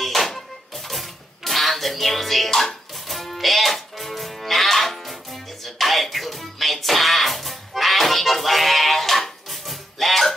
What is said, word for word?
And the music. That now is a very good my time. I need to wear.